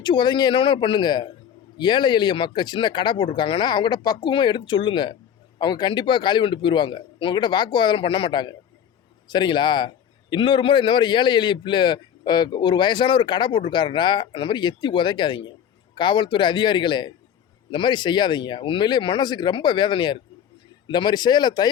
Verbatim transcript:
வச்சு உதவிங்க என்ன வேணாலும் பண்ணுங்கள். ஏழை எளிய மக்கள் சின்ன கடை போட்டிருக்காங்கன்னா அவங்ககிட்ட பக்குவமாக எடுத்து சொல்லுங்கள். அவங்க கண்டிப்பாக காலி பண்ணிட்டு போயிடுவாங்க. உங்கள்கிட்ட வாக்குவாதம் பண்ண மாட்டாங்க. சரிங்களா? இன்னொரு முறை இந்த மாதிரி ஏழை எளிய பிள்ளை ஒரு வயசான ஒரு கடை போட்டிருக்காருன்னா அந்த மாதிரி எத்தி உதைக்காதீங்க. காவல்துறை அதிகாரிகளே இந்த மாதிரி செய்யாதீங்க. உண்மையிலேயே மனசுக்கு ரொம்ப வேதனையாக இருக்குது. இந்த மாதிரி செயலை தய